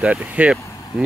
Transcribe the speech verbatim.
that hip